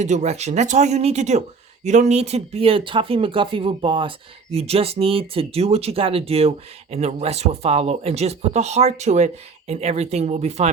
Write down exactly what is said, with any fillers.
direction. That's all you need to do. You don't need to be a Tuffy McGuffy with boss. You just need to do what you got to do, and the rest will follow. And just put the heart to it, and everything will be fine.